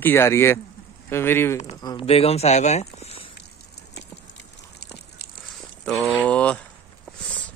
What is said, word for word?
की जा रही है। तो मेरी बेगम साहिबा है, तो